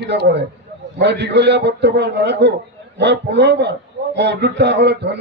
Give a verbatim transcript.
কৰে। মই দীঘলীয়া বক্তব্য নাৰাখো। মই পুনৰবাৰ মই উদ্যোক্তাসকলক